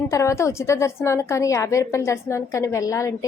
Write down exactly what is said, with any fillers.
తర్వాత ఉచిత దర్శనానికి కానీ యాభై రూపాయల దర్శనానికి కానీ వెళ్ళాలంటే